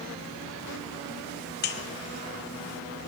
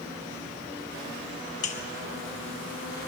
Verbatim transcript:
(no speech)